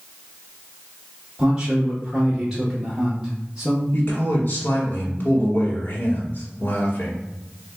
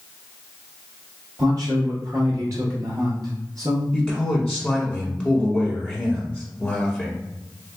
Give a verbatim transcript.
Aunt showed what pride he took in the hunt, so he colored slightly and pulled away her hands, laughing.